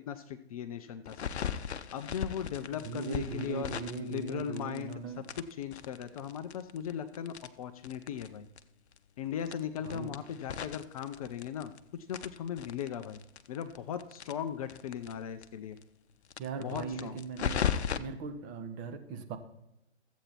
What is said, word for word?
इतना स्ट्रिक्ट ये नेशन था। अब जो है वो डेवलप करने के लिए और लिबरल माइंड सब कुछ चेंज कर रहा है, तो हमारे पास मुझे लगता है ना अपॉर्चुनिटी है भाई। इंडिया से निकल कर हम वहाँ पे जाके अगर काम करेंगे ना, कुछ ना कुछ हमें मिलेगा भाई। मेरा बहुत स्ट्रॉन्ग गट फीलिंग आ रहा है इसके लिए यार, बहुत स्ट्रॉन्ग। मेरे को डर इस बात